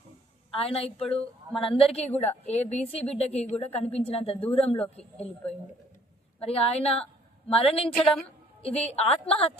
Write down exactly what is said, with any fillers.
ఆయన ఇప్పుడు మనందరికీ కూడా ఏ బీసీ బిడ్డకి కూడా కనిపించినంత దూరంలోకి వెళ్ళిపోయింది. మరి ఆయన మరణించడం ఇది ఆత్మహత్య.